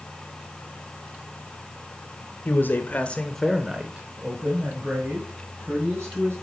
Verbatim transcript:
He was a passing fair knight, open and brave, courteous to his